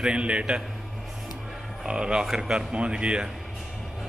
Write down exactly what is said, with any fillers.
Train late है और आखिरकार पहुंच गई है।